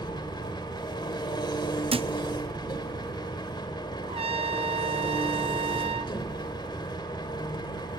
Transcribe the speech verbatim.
(no speech)